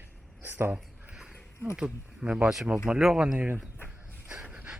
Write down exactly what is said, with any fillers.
став. Ну тут ми бачимо обмальований він.